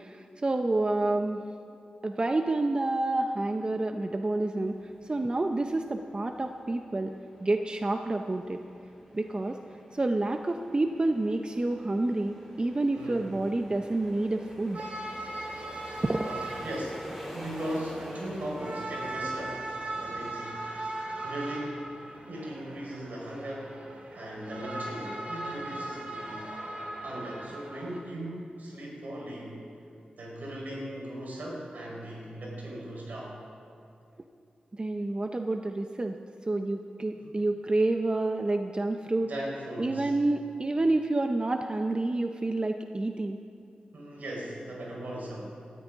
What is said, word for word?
So, um, weight and the hunger metabolism. So now this is the part of people get shocked about it because so lack of people makes you hungry even if your body doesn't need a food. Yes, because two problems get messed up. That is, really, it increases the hunger, and number two, it reduces the hunger. So when you sleep poorly, the ghrelin goes up and the leptin goes down. Then what about the results? So you ca- you crave uh, like junk fruit, Junk foods. even even if you are not hungry, you feel like eating. Mm, yes, the metabolism.